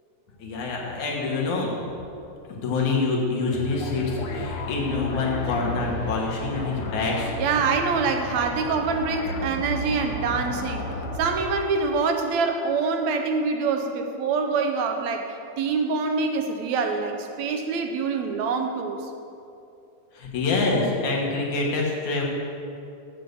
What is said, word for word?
Yeah, yeah. And you know, Dhoni u- usually sits in one corner polishing his bats. Yeah, I know, like Hardik often brings energy and dancing. Some even will watch their own batting videos before going out. Like team bonding is real, like especially during long tours. Yes, and cricketers travel